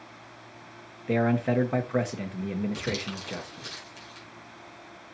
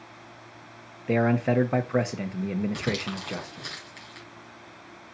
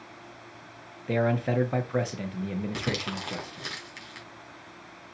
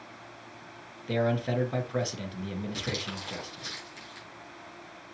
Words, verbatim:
They are unfettered by precedent in the administration of justice.